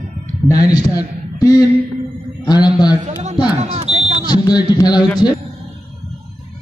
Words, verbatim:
ডাইন star তিন আর number পাঁচ। সুন্দর একটি খেলা হচ্ছে।